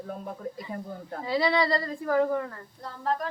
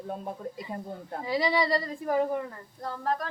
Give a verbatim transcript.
লম্বা করে এখানে পর্যন্ত। এই না না দাদা বেশি বড় করো না, লম্বা